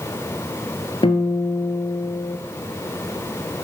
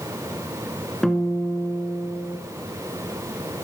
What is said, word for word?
(no speech)